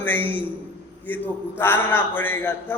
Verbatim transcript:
नहीं, ये तो उतारना पड़ेगा तब